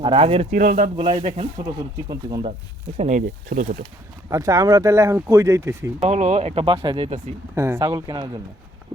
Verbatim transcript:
আর আগের চিরল দাঁত গুলাই দেখেন ছোট ছোট চিকন চিকন দাঁত বুঝছেন এই যে ছোট ছোট। আচ্ছা আমরা তাহলে এখন কই যাইতেছি? হলো একটা বাসায় যাইতেছি ছাগল কেনার জন্য।